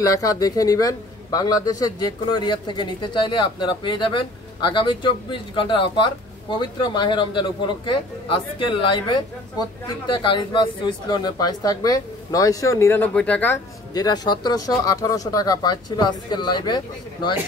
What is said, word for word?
লেখা দেখে নেবেন। বাংলাদেশের যে কোনো এরিয়া থেকে নিতে চাইলে আপনারা পেয়ে যাবেন। আগামী চব্বিশ ঘন্টার অফার পবিত্র মাহে রমজান উপলক্ষে আজকের লাইভে প্রত্যেকটা কারিজমা সুইচ লোনের প্রাইস থাকবে নয়শো নিরানব্বই টাকা, যেটা সতেরোশো আঠারোশো টাকা প্রাইস ছিল আজকের লাইভে নয়শো